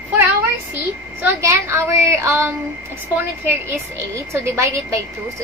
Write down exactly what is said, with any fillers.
For our C, so again, our um, exponent here is eight. So divide it by two. So